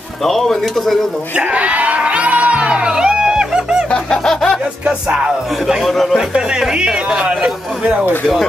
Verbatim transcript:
No, bendito sea Dios, no. Ya es casado. No, no, no. No, mira, güey.